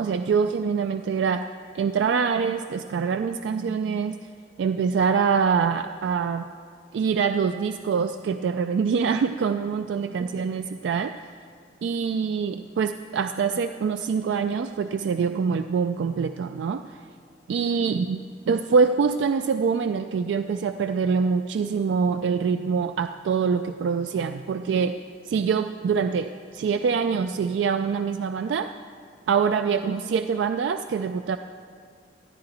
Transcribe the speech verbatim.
O sea, yo genuinamente era entrar a Ares, descargar mis canciones, empezar a, a ir a los discos que te revendían con un montón de canciones y tal. Y pues hasta hace unos cinco años fue que se dio como el boom completo, ¿no? Y fue justo en ese boom en el que yo empecé a perderle muchísimo el ritmo a todo lo que producían. Porque si yo durante siete años seguía una misma banda, ahora había como siete bandas que debutaban